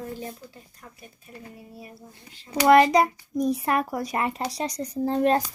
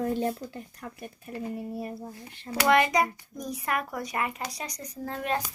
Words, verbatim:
Böyle burada tablet kaleminin yeri var. Şamar Bu arada çıkartın. Nisa konuşuyor arkadaşlar. Sesinden biraz